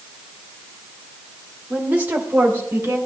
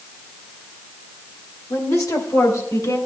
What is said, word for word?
When Mister Forbes began